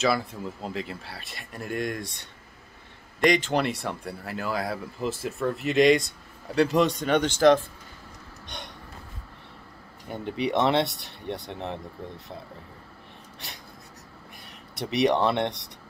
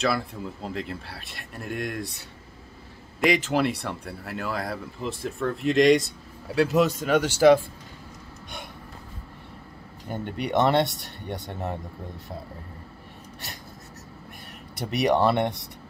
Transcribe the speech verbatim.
Jonathan with One Big Impact, and it is day twenty something. I know I haven't posted for a few days. I've been posting other stuff, and to be honest, yes, I know I look really fat right here. To be honest,